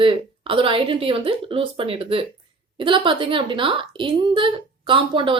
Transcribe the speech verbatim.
அதோட ஐடென்டிட்டியை வந்து லூஸ் பண்ணிடுது. இதில் பார்த்தீங்க அப்படின்னா இந்த காம்பவுண்டை